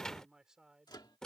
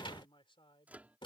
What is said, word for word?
on my side.